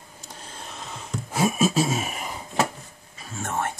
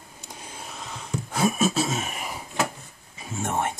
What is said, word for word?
Давайте.